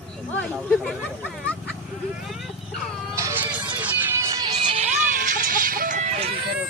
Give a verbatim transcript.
Ôi.